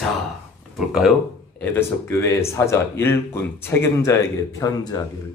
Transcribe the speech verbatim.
자, 볼까요? 에베소 교회의 사자 일꾼 책임자에게 편지하기를